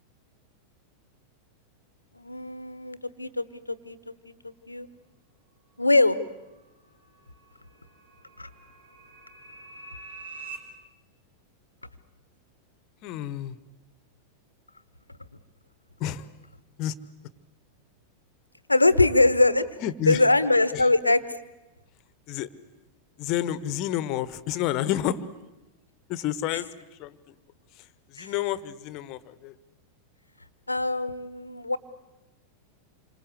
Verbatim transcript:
Mm, Tokyo, Tokyo, Tokyo, Tokyo, Tokyo. Will. Hmm. I don't think there's a there's an animal that start with X. Z- Xeno- xenomorph. It's not an animal. It's a science fiction thing. Xenomorph is xenomorph. I bet. Um, what?